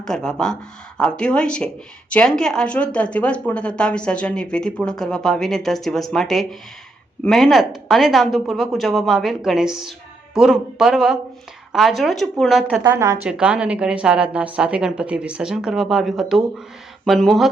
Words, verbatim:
કરવામાં આવતી હોય છે, જે અંગે આજરોજ દસ દિવસ પૂર્ણ થતાં વિસર્જનની વિધિ પૂર્ણ કરવામાં આવીને દસ દિવસ માટે મહેનત અને ધામધૂમપૂર્વક ઉજવવામાં આવેલ ગણેશ પર્વ આજરોજ પૂર્ણ થતાં નાચ ગાન અને ગણેશ આરાધના સાથે ગણપતિ વિસર્જન કરવામાં આવ્યું હતું. મનમોહક